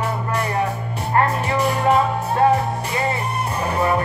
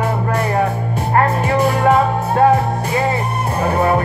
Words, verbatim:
And you love that, yeah.